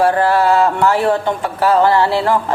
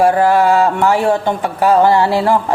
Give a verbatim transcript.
para maayo itong pagkaon ani no.